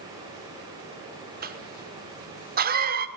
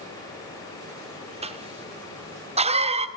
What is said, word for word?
(no speech)